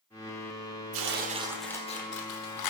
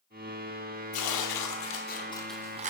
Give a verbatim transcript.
(no speech)